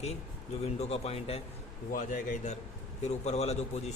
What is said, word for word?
कि जो विंडो का पॉइंट है वो आ जाएगा इधर। फिर ऊपर वाला जो पोजीशन